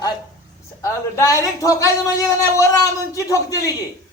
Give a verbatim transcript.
direct ठोकायचं म्हणजे नाही वर आणूनची ठोकतेली की